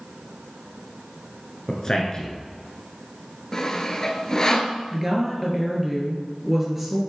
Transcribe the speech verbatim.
But thank you. The god of Eridu was the soul